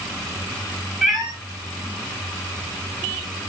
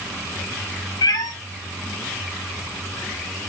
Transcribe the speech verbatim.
(no speech)